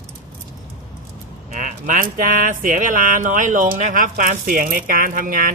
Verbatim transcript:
นะมันจะเสียเวลาน้อยลงนะครับความเสี่ยงในการทำงาน